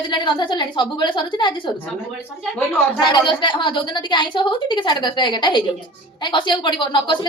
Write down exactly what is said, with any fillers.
रंधा चलानी सब बेले सरुची ना आज सरुची सब बेले सरुची हाँ जो दिन टिके आइंस होउची टिके साढ़े दस टा एगारटा हे जाउची काई कसिया पड़िबो न कसिले